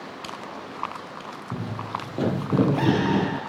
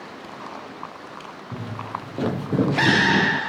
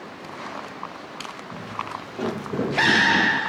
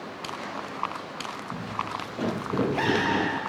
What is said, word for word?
(no speech)